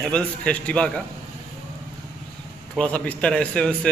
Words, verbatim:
evils Festiva का थोड़ा सा बिस्तर ऐसे वैसे